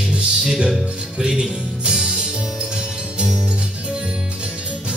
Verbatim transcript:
是个闺蜜。